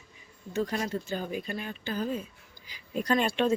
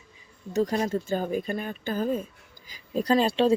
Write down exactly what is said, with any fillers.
দুখানা ধরতে হবে, এখানে একটা হবে, এখানে একটাও